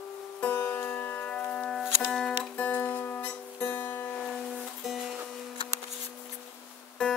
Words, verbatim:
(no speech)